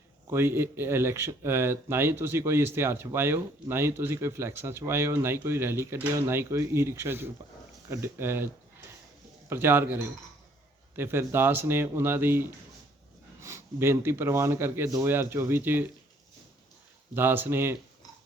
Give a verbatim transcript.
ਕੋਈ ਇਲੈਕਸ਼ਨ, ਨਾ ਹੀ ਤੁਸੀਂ ਕੋਈ ਇਸ਼ਤਿਹਾਰ ਛਪਾਏ ਹੋ, ਨਾ ਹੀ ਤੁਸੀਂ ਕੋਈ ਫਲੈਕਸਾਂ ਛਪਾਏ ਹੋ, ਨਾ ਹੀ ਕੋਈ ਰੈਲੀ ਕੱਢੇ ਹੋ, ਨਾ ਹੀ ਕੋਈ ਈ ਰਿਕਸ਼ਾ ਚ ਕੱਢ ਪ੍ਰਚਾਰ ਕਰਿਓ। ਅਤੇ ਫਿਰ ਦਾਸ ਨੇ ਉਹਨਾਂ ਦੀ ਬੇਨਤੀ ਪ੍ਰਵਾਨ ਕਰਕੇ ਦੋ ਹਜ਼ਾਰ ਚੌਵੀ 'ਚ ਦਾਸ ਨੇ